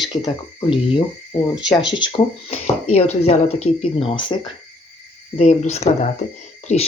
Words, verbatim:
Так олію у чашечку. І от взяла такий підносик, де я буду складати. Трішки